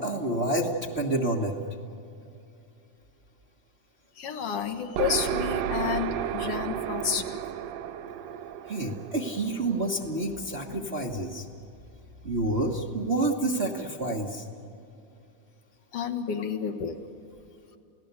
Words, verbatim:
Oh, I've depended on it. Yeah, he pushed me and ran faster. Hey, a hero must make sacrifices. Yours was the sacrifice. Unbelievable.